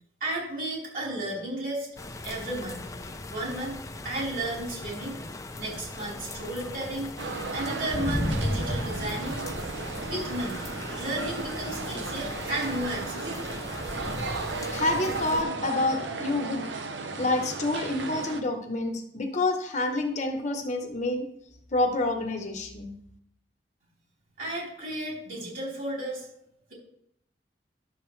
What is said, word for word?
I'd make a learning list every month. One month I'll learn swimming, next month storytelling, another month digital designing. With money, learning becomes easier and more accessible. Have you thought about you would like store important documents because handling ten crores means main proper organization? I'd create digital folders